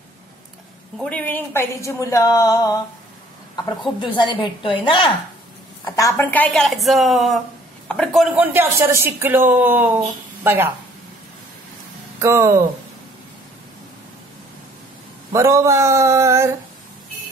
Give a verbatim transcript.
Good evening पहिलीची मुलं. आपण खूप दिवसांनी भेटतोय ना. आता आपण काय करायचं, आपण कोणकोणते अक्षर शिकलो बघा. क बरोबर.